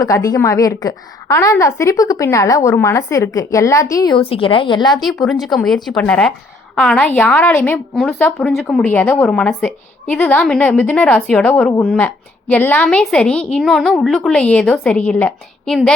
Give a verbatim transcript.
வாய்ப்புக்கு அதிகமாகவே இருக்குது. ஆனால் அந்த சிரிப்புக்கு பின்னால் ஒரு மனசு இருக்குது. எல்லாத்தையும் யோசிக்கிற, எல்லாத்தையும் புரிஞ்சுக்க முயற்சி பண்ணுற, ஆனால் யாராலையுமே முழுசாக புரிஞ்சுக்க முடியாத ஒரு மனசு. இதுதான் மின மிதுன ராசியோட ஒரு உண்மை. எல்லாமே சரி, இன்னொன்று உள்ளுக்குள்ளே ஏதோ சரியில்லை. இந்த